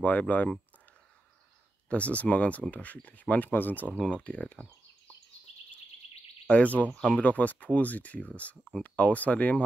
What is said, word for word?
dabei bleiben. Das ist immer ganz unterschiedlich. Manchmal sind es auch nur noch die Eltern. Also haben wir doch was Positives. Und außerdem